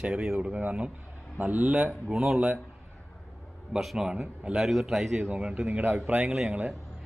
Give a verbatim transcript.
Share ചെയ്ത് കൊടുക്കുക. കാരണം നല്ല ഗുണമുള്ള ഭക്ഷണമാണ്. എല്ലാവരും ഇത് ട്രൈ ചെയ്ത് നോക്കിയിട്ട് നിങ്ങളുടെ അഭിപ്രായങ്ങൾ ഞങ്ങളെ